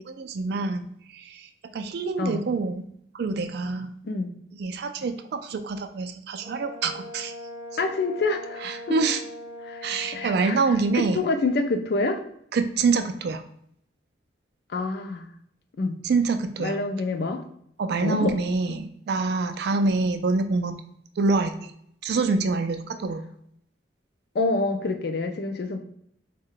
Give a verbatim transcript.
뿐이지만 약간 힐링되고 어. 그리고 내가 응. 이게 사주에 토가 부족하다고 해서 자주 하려고 하고. 아 진짜? 말 나온 김에 그 토가 진짜 그 토야? 그 진짜 그 토야. 아 응. 진짜 그 토야. 말 나온 김에 뭐? 어 말 나온 어. 김에 나 다음에 너네 공방 놀러 갈게. 주소 좀 지금 알려줘 카톡으로. 어어 그럴게. 내가 지금 주소